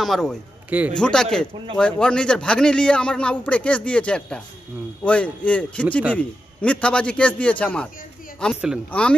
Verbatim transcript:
আমার ওই ঝুটা কেস ওর নিজের ভাগ্নি নিয়ে আমার না উপরে কেস দিয়েছে একটা ওই খিচ্চি বিবি মিথ্যাবাজি কেস দিয়েছে আমার আমি